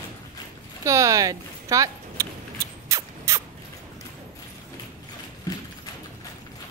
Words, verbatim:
Good. Trot.